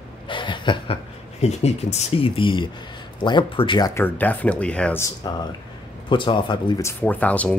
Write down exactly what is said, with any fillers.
You can see the lamp projector definitely has, uh, puts off, I believe it's four thousand